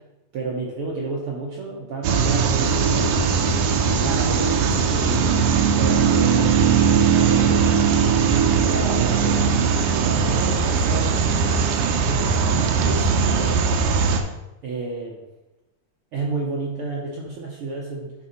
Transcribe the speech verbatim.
Pero mi primo, que le gusta mucho, va a cambiar de bicicleta. Va a cambiar de bicicleta. Eh, es muy bonita, de hecho no es una ciudad, es un-